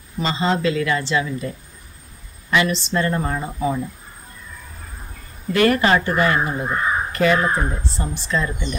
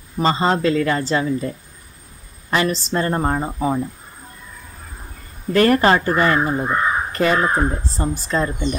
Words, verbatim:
മഹാബലി രാജാവിൻ്റെ അനുസ്മരണമാണ് ഓണം. ദയ കാട്ടുക എന്നുള്ളത് കേരളത്തിൻ്റെ സംസ്കാരത്തിൻ്റെ